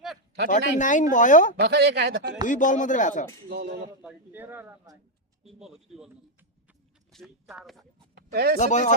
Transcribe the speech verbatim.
thirty nine भयो भर्खर एक आयो त दुई बल मात्रै भएको छ ल ल ल तेह्र रन भयो तीन बल हो कि दुई बलमा ल भयो